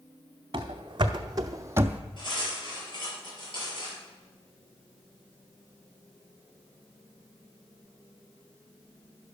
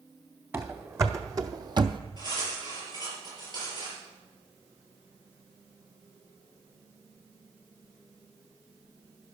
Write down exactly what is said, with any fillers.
(no speech)